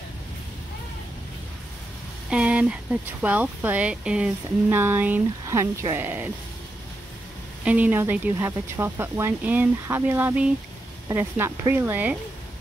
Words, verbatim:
And the twelve foot is nine hundred. And you know they do have a twelve foot one in Hobby Lobby, but it's not pre-lit.